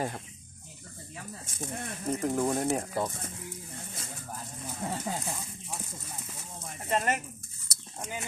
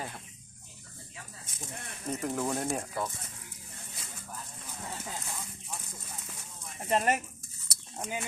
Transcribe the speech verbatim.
ครับนี่เพิ่งรู้นะเนี่ยตอกอาจารย์เล็กอันนี้